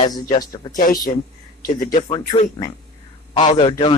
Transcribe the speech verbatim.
as a justification to the different treatment. Although